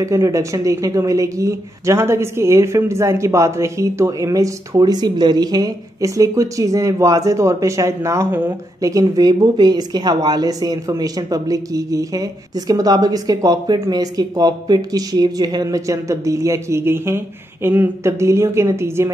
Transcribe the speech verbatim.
Reduction देखने को मिलेगी। जहां तक इसके एयरफ्रेम डिजाइन की बात रही तो इमेज थोड़ी सी ब्लरी है, इसलिए कुछ चीजें वाज़े तौर पे शायद ना हो, लेकिन वेबो पे इसके हवाले से इंफॉर्मेशन पब्लिक की गई है जिसके मुताबिक इसके कॉकपिट में इसके कॉकपिट की शेप जो है उनमें चंद तब्दीलियां की गई हैं। इन तब्दीलियों के नतीजे में